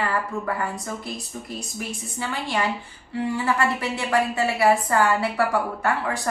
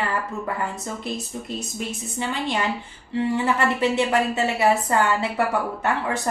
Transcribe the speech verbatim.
aprubahan. So, case-to-case basis naman yan. Mm, nakadepende pa rin talaga sa nagpapautang or sa